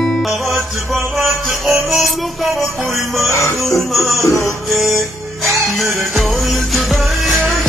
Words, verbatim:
मेरे